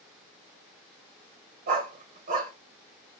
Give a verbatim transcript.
(no speech)